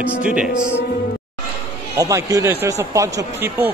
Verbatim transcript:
Let's do this. Oh my goodness, there's a bunch of people